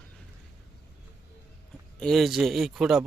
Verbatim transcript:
এই যে এই খোড়া